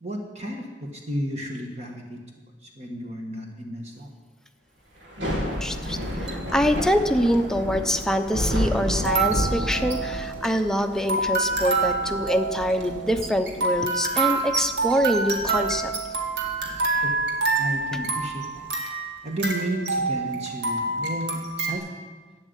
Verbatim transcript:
What kind of books do you usually gravitate towards when you're not in a slump? I tend to lean towards fantasy or science fiction. I love being transported to entirely different worlds and exploring new concepts. Oh, I can appreciate that. I've been meaning to get into more sci-fi.